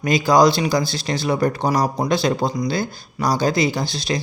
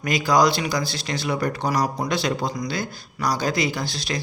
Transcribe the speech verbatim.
మీకు కావాల్సిన కన్సిస్టెన్సీలో పెట్టుకొని ఆపుకుంటే సరిపోతుంది. నాకైతే ఈ కన్సిస్టెన్సీ